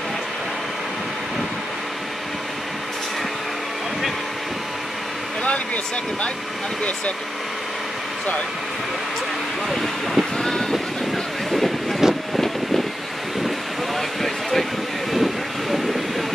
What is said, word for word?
It'll only be a second, mate. Only be a second. Sorry.